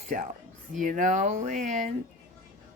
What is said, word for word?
themselves, you know, and